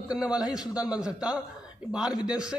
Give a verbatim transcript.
करने वाला ही सुल्तान बन सकता, बाहर विदेश से